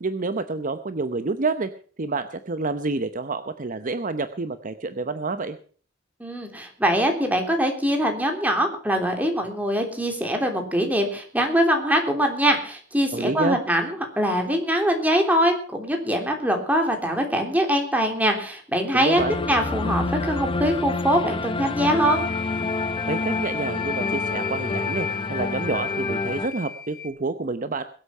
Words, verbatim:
Nhưng nếu mà trong nhóm có nhiều người nhút nhát này, thì bạn sẽ thường làm gì để cho họ có thể là dễ hòa nhập khi mà kể chuyện về văn hóa vậy? Ừm, vậy á, thì bạn có thể chia thành nhóm nhỏ hoặc là gợi ý mọi người á, chia sẻ về một kỷ niệm gắn với văn hóa của mình nha. Chia Đồng sẻ ý qua nhá. hình ảnh hoặc là viết ngắn lên giấy thôi cũng giúp giảm áp lực á, và tạo cái cảm giác an toàn nè. Bạn Đúng thấy đó á, cách bạn. nào phù hợp với cái không khí khu phố bạn từng tham gia hơn? Mấy cách nhẹ nhàng như mà chia sẻ qua hình ảnh này hay là nhóm nhỏ thì mình thấy rất là hợp với khu phố của mình đó bạn.